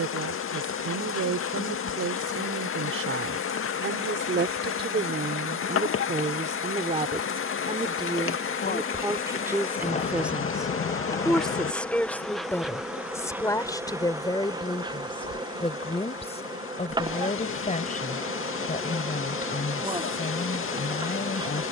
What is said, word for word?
is any way from the place in Lincolnshire, and he is left to the wind, and the crows, and the rabbits, and the deer, and the partridges, and the pheasants. Horses scarcely better, splashed to their very blinkers, the glimpse of the world of fashion that we went in the same